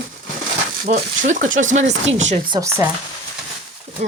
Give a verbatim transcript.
Бо швидко щось в мене скінчується все.